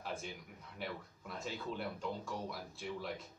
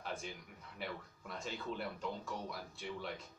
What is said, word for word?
as in, now when I say cool down, don't go and do like